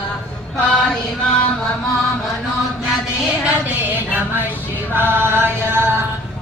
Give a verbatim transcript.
पाहि मां मम मनोज्ञदेहते नमः शिवाय।